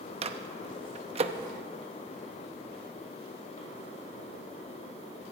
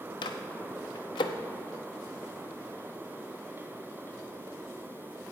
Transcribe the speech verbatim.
(no speech)